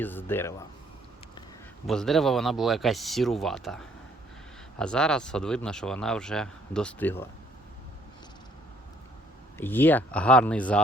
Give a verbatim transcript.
з дерева. Бо з дерева вона була якась сірувата. А зараз от видно, що вона вже достигла. Є гарний запах.